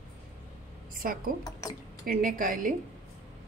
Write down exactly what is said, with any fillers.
ಸಾಕು. ಎಣ್ಣೆ ಕಾಯಲಿ.